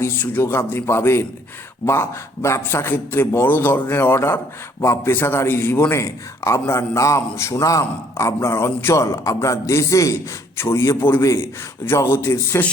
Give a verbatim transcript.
সুযোগ আপনি পাবেন, বা ব্যবসা ক্ষেত্রে বড় ধরনের অর্ডার, বা পেশাদারি জীবনে আপনার নাম সুনাম আপনার অঞ্চল আপনার দেশে ছড়িয়ে পড়বে। জগতের শ্রেষ্ঠ